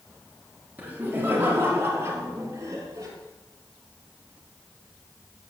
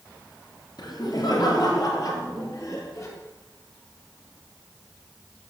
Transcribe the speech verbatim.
(no speech)